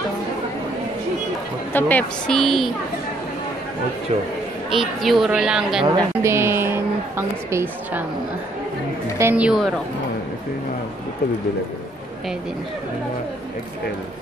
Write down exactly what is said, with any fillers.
Ito, Pepsi. eight euro lang, ganda. And then, pang Space Jam. ten euro. Ito yung ito bibili. Pwede na. X L.